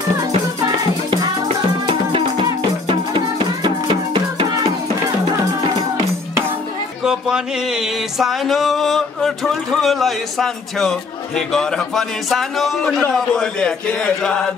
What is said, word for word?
पनि सानो ठुलठुलै सान्थ्यो हे घर पनि सानो नबोले के